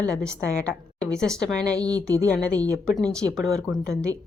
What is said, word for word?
లభిస్తాయట. విశిష్టమైన ఈ తిథి అన్నది ఎప్పటి నుంచి ఎప్పటి వరకు ఉంటుంది,